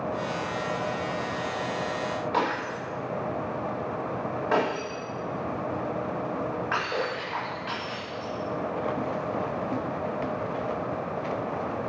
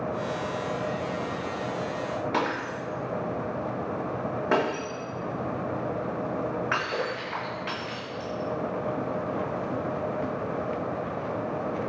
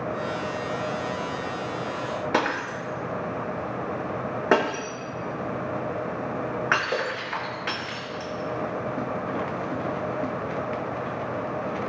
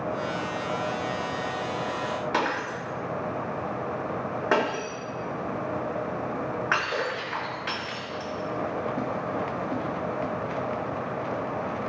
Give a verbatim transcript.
(no speech)